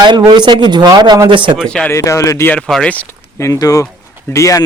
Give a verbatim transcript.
কাল বৈশাখী ঝড় আমাদের সাথে। আর এটা হলো ডিয়ার ফরেস্ট, কিন্তু ডিয়ার